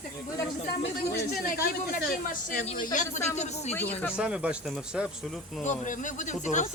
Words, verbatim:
Саме виїжджали, на якій був на тій машині, він так само був виїхав. Ви самі бачите, ми все абсолютно... Добре, ми будемо